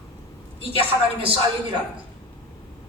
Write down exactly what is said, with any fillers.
이게 하나님의 사인이라는 거예요.